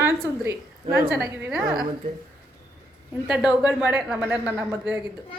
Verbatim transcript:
ನಾನು ಸುಂದ್ರಿ ನಾನು ಚೆನ್ನಾಗಿದ್ದೀನಾ. ಮತ್ತೆ ಇಂಥ ಡೌಗಳು ಮಾಡೇ ನಮ್ಮ ಮನೆಯವ್ರು ನನ್ನ ಮದುವೆ ಆಗಿದ್ದು.